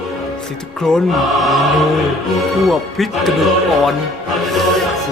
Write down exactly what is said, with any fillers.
ซิตรโคนเมนูคั่วพริกกระดูกอ่อน